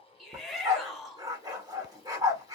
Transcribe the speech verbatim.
(no speech)